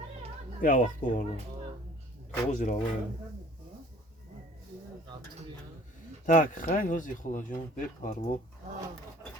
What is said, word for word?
Ya bak doğru. dokuz lira var. Так, хай ho zikholajon bepарво.